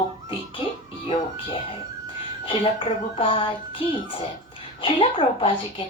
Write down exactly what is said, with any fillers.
मुक्ति के योग्य है। श्रील प्रभुपाद की जय। श्रील प्रभुपाद जी के